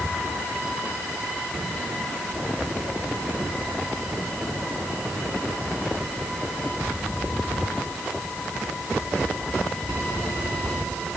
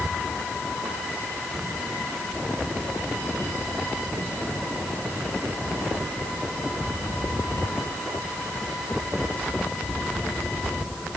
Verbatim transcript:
(no speech)